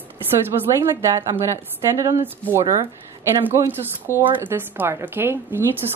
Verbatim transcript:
So it was laying like that. I'm gonna stand it on its border and I'm going to score this part, okay? You need to